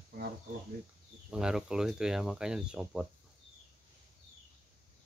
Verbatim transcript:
pengaruh keluh itu. Pengaruh keluh itu ya, makanya dicopot.